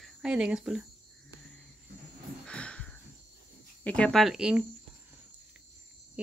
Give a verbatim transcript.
Ayo dengan sepuluh. Ikapal in